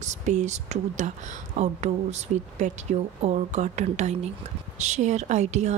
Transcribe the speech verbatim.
space to the outdoors with patio or garden dining. Share ideas